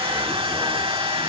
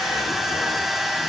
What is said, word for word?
(no speech)